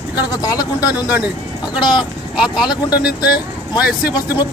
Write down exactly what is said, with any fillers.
ఇక్కడ ఒక తాళ్ళకుంట అని ఉందండి. అక్కడ ఆ తాళ్ళకుంట నింతే మా ఎస్సీ బస్తీ